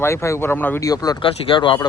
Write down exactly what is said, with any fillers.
wifi ઉપર હમણાં video upload કરશે કે આપણે